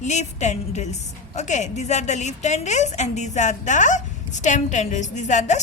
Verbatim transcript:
leaf tendrils. Okay, these are the leaf tendrils and these are the stem tendrils. These are the